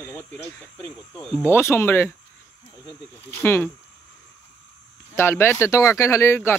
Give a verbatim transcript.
Luego tirar y te pringo todo. Vos, hombre. Hay gente que así. Hmm. Tal vez te toca que salir